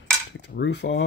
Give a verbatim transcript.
Take the roof off.